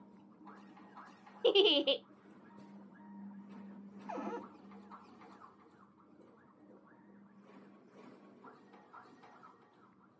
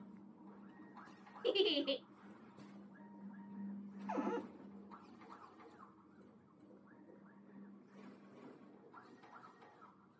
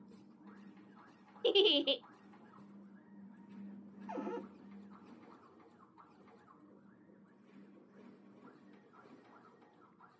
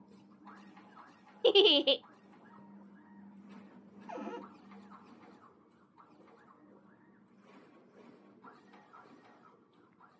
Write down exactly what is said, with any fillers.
(no speech)